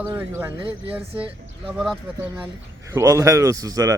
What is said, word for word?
Ve güvenliği, diğerisi laborant veterinerlik. Vallahi helal olsun sana.